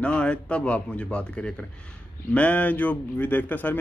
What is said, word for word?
ना आए तब आप मुझे बात करिए करें। मैं जो भी देखता सर